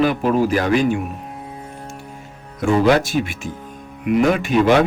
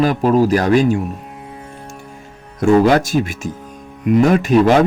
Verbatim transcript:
न पडू द्यावे न्यून. रोगाची भीती न ठेवावी